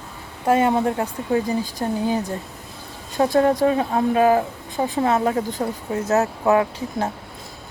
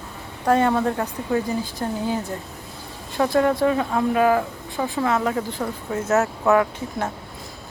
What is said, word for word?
তাই আমাদের কাছ থেকে ওই জিনিসটা নিয়ে যায়। সচরাচর আমরা সবসময় আল্লাহকে দোষারোপ করি, যা করার ঠিক না।